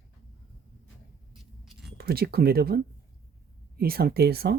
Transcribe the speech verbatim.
브릿지 그 매듭은 이 상태에서